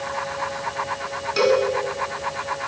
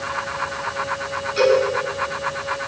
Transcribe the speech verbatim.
(no speech)